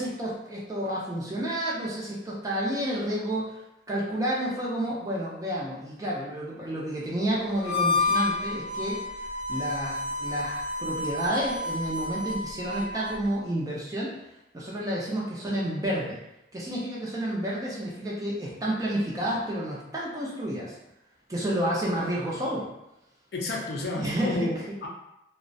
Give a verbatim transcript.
si esto, esto va a funcionar, no sé si esto está bien, tengo calcular, fue como, bueno, veamos. Y claro, lo, lo que tenía como de condicionante es que la, las propiedades, en el momento en que hicieron esta como inversión, nosotros le decimos que son en verde. ¿Qué significa que son en verde? Significa que están planificadas pero no están construidas, que eso lo hace más riesgoso. Exacto, o sea,